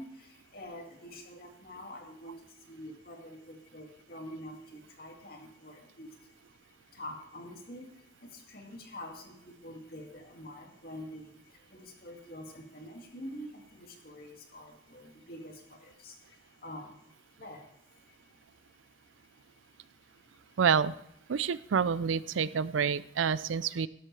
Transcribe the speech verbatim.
And you showed up now. I want to see whether you feel grown enough to try again, or at least talk honestly. It's strange how some people leave a mark when, they, when the story feels unfinished. Maybe unfinished stories are the biggest what ifs. Um, but Well, we should probably take a break uh, since we